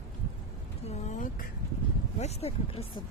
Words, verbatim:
Так, бачите, яка красота.